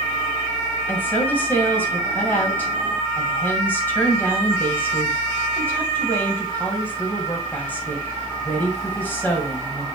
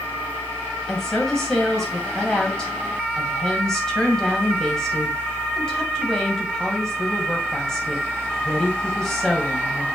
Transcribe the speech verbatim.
And so the sails were cut out, and the hems turned down and basted, and tucked away into Polly's little work basket, ready for the sewing